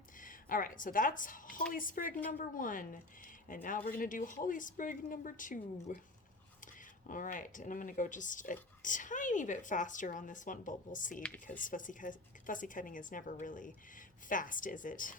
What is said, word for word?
All right, so that's Holly Sprig number one. And now we're going to do Holly Sprig number two. All right, and I'm going to go just a tiny bit faster on this one, but we'll see, because fussy, fussy cutting is never really fast, is it?